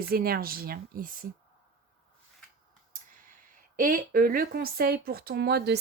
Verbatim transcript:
énergies hein, ici. Et euh, le conseil pour ton mois de